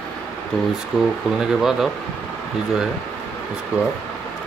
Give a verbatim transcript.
तो इसको खोलने के बाद आप ये जो है इसको आप